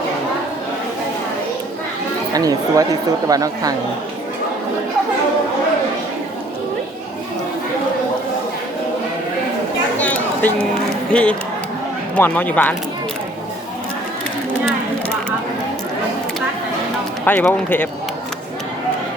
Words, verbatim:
อันนี้สวยที่สุดแต่ว่าน้องไข่ติงพี่หมอนนอนอยู่บ้านไปอยู่บ้านกรุงเทพ